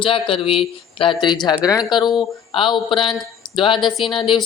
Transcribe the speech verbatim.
પૂજા કરવી, રાત્રિ જાગરણ કરવું। આ ઉપરાંત દ્વાદશીના દિવસે